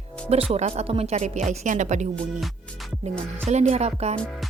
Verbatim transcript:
bersurat atau mencari P I C yang dapat dihubungi. Dengan hasil yang diharapkan,